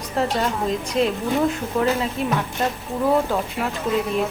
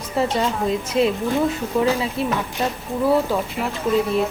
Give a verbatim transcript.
অবস্থা যা হয়েছে, বুনো শুকরে নাকি মাঠটা পুরো তছনছ করে দিয়েছে।